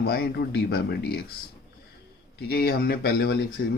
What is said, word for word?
Y into D Y by D x. ठीक है, ये हमने पहले वाली एक्सरसाइज